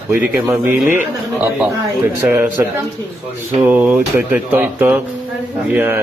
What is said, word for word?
Pwede kayo mamili. Opo. So, so ito, ito, ito, ito. Yan.